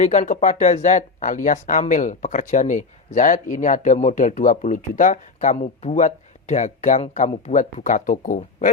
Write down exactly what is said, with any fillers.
Berikan kepada Zaid alias Amil pekerjaannya. Zaid, ini ada modal dua puluh juta, kamu buat dagang, kamu buat buka toko.